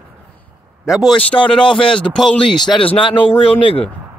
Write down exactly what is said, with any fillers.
That boy started off as the police. That is not no real nigga.